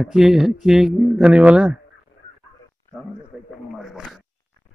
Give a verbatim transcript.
কি কি জানি বলে